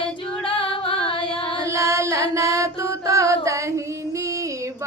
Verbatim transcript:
जुड़वाया लालन तू तो दहीनी